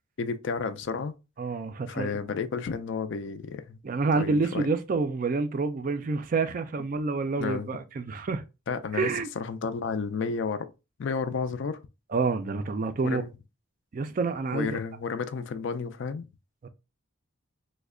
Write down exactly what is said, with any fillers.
ايدي بتعرق بسرعة. اه ف- فبلاقيه كل شوية ان هو بي... يعني انا عندي طويل الاسود يا شوية. اسطى ومليان تراب وباين فيه مساخه، فامال لو الابيض آه. بقى كده. لا انا لسه الصراحة مطلع المية ور... مية واربعة زرار. اه ده انا طلعتهم. ورم... يا اسطى انا انا عندي ور... ورميتهم في البانيو، فاهم.